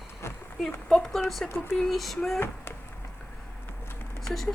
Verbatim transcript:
I popcorn se kupiliśmy. Słyszysz?